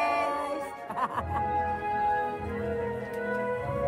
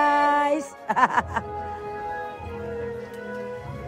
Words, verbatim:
guys.